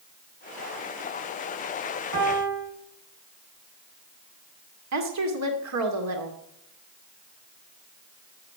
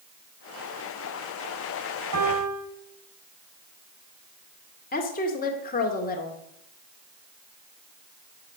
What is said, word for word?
Esther's lip curled a little.